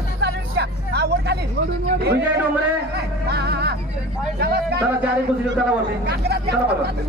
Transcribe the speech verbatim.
विजय डोंगरे चला चारी कुस्ती चला वरती चला बघा